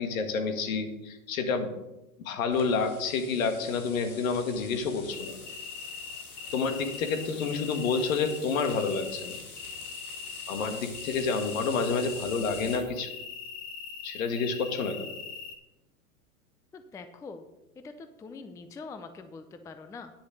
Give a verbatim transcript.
চেঁচামেচি, সেটা ভালো লাগছে কি লাগছে না তুমি একদিনও আমাকে জিজ্ঞেসও করছো না। তোমার দিক থেকে তো তুমি শুধু বলছো যে তোমার ভালো লাগছে না, আমার দিক থেকে যে আমারও মাঝে মাঝে ভালো লাগে না কিছু, সেটা জিজ্ঞেস করছো না কেন? তো দেখো, এটা তো তুমি নিজেও আমাকে বলতে পারো না।